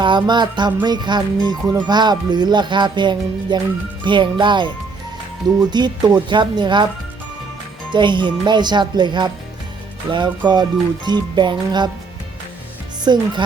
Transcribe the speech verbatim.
สามารถทำให้คันมีคุณภาพหรือราคาแพงยังแพงได้ดูที่ตูดครับเนี่ยครับจะเห็นได้ชัดเลยครับแล้วก็ดูที่แบงค์ครับซึ่ง